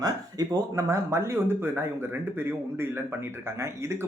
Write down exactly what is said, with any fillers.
இப்போ நம்ம மல்லி வந்து இப்போ நான் இவங்க ரெண்டு பேரையும் உண்டு இல்லைன்னு பண்ணிட்டு இருக்காங்க. இதுக்கு